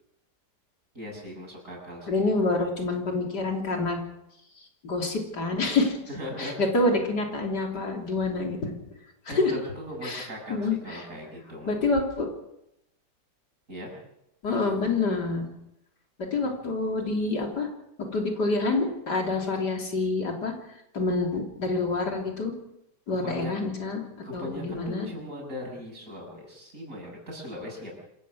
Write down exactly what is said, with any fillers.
Iya sih, masuk akal sih. Ini baru cuman pemikiran karena gosip kan. Gak tahu deh kenyataannya apa gimana gitu. Tapi menurutku masuk akal sih kalau kayak gitu. Berarti waktu ya. Oh, benar. Berarti waktu di apa? Waktu di kuliahan ada variasi apa? Teman dari luar gitu, luar daerah misal atau gimana? Cuma dari Sulawesi, mayoritas Sulawesi ya.